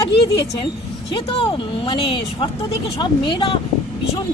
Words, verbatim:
লাগিয়ে দিয়েছেন, সে তো মানে শর্ত দেখে সব মেয়েরা ভীষণ